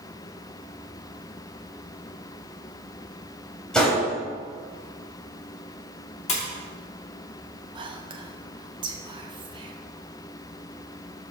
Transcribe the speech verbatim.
Welcome to our